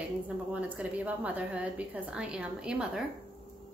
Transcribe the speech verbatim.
Number one, it's going to be about motherhood because I am a mother.